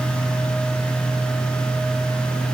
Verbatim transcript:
(no speech)